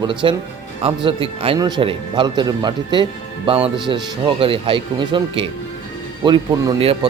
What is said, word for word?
বলেছেন, আন্তর্জাতিক আইন অনুসারে ভারতের মাটিতে বাংলাদেশের সহকারী হাই কমিশনকে পরিপূর্ণ নিরাপত্তা